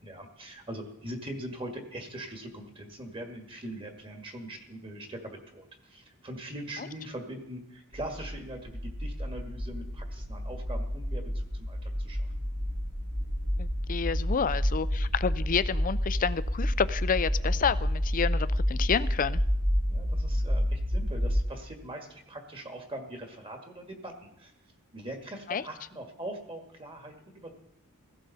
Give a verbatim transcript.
Ja, also diese Themen sind heute echte Schlüsselkompetenzen und werden in vielen Lehrplänen schon stärker betont. Von vielen Schulen verbinden klassische Inhalte wie Gedichtanalyse mit praxisnahen Aufgaben, um mehr Bezug zum Alltag zu schaffen. Die so, also. Aber wie wird im Unterricht dann geprüft, ob Schüler jetzt besser argumentieren oder präsentieren können? Ja, das ist äh, recht simpel. Das passiert meist durch praktische Aufgaben wie Referate oder Debatten. Lehrkräfte Echt? achten auf Aufbau, Klarheit und Überzeugung.